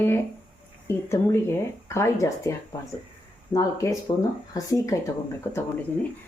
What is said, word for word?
ಈ ತಂಬುಳಿಗೆ ಕಾಯಿ ಜಾಸ್ತಿ ಹಾಕಬಾರ್ದು. ನಾಲ್ಕೇ ಸ್ಪೂನು ಹಸಿ ಕಾಯಿ ತೊಗೊಬೇಕು ತೊಗೊಂಡಿದ್ದೀನಿ.